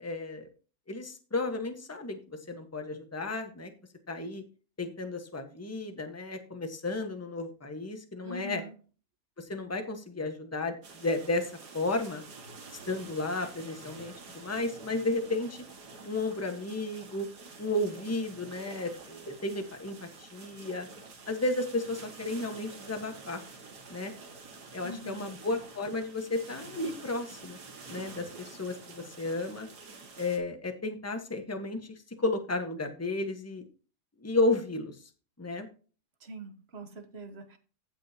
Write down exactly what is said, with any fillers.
Eh, eles provavelmente sabem que você não pode ajudar, né, que você está aí tentando a sua vida, né, começando no novo país, que não é Uhum. você não vai conseguir ajudar de dessa forma, estando lá presencialmente e tudo mais, mas de repente um ombro amigo, um ouvido, né, tendo empa empatia. Às vezes as pessoas só querem realmente desabafar, né. Eu acho que é uma Uhum. boa forma de você estar ali próximo, né, das pessoas que você ama, eh, é tentar ser realmente se colocar no lugar deles e e ouvi-los, né. Sim, com certeza.